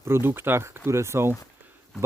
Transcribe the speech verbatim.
produktach, które są